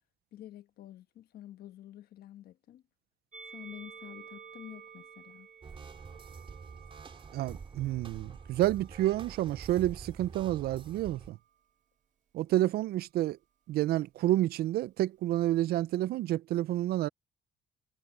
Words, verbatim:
Bilerek bozdum. Sonra bozuldu falan dedim. Şu an benim sabit hattım yok mesela. Ya, hmm, güzel bitiyormuş ama şöyle bir sıkıntımız var biliyor musun? O telefon işte genel kurum içinde tek kullanabileceğin telefon cep telefonundan